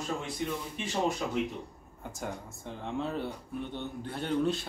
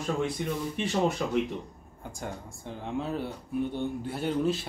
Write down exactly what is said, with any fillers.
সমস্যা হয়েছিল এবং কি সমস্যা হইতো? আচ্ছা স্যার, আমার মূলত দুই হাজার উনিশ